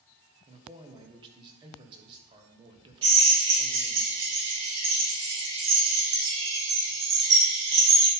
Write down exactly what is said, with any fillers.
In a foreign language, these inferences are more difficult, and they